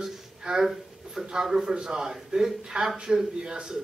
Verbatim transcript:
have a photographer's eye. They capture the essence.